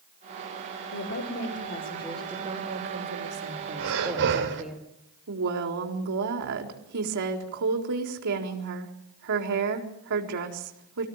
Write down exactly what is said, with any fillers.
What named passengers did not all come from the same place or exactly. Well, I'm glad, he said, coldly scanning her, her hair, her dress, which